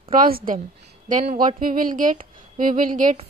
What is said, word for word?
cross them, then what we will get? We will get